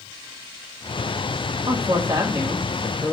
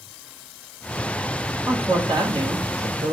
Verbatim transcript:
On Fourth Avenue.